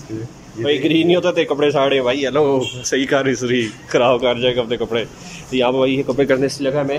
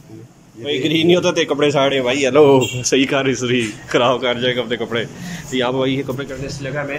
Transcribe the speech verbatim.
भाई ग्रीन नहीं होता तो कपड़े साड़े भाई। हेलो सही कर इसरी खराब कर जाएगा अपने कपड़े। तो यहाँ पर भाई ये कपड़े करने से लगा मैं